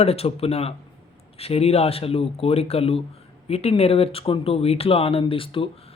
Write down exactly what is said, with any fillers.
చొప్పున శరీరాశలు, కోరికలు వీటిని నెరవేర్చుకుంటూ వీటిలో ఆనందిస్తూ